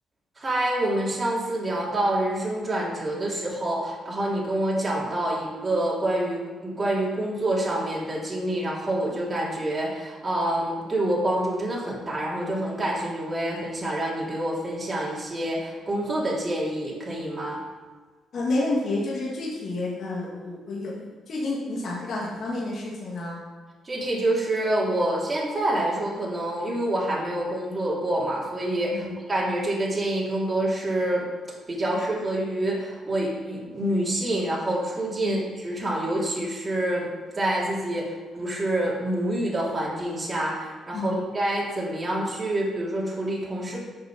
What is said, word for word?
嗨，我们上次聊到人生转折的时候，然后你跟我讲到一个关于关于工作上面的经历，然后我就感觉，嗯，对我帮助真的很大，然后就很感兴趣，我也很想让你给我分享一些工作的建议，可以吗？呃，没问题，就是具体，呃，我有具体你想知道哪方面的事情呢？具体就是我现在来说，可能因为我还没有工作过嘛，所以我嗯感觉这个建议更多是比较适合于我女性，然后初进职场，尤其是在自己不是母语的环境下，然后应嗯该怎么样去，比如说处理同事。